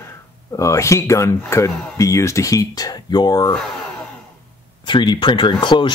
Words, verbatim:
uh, heat gun could be used to heat your three D printer enclosure.